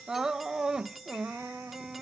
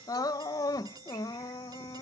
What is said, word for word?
Oh.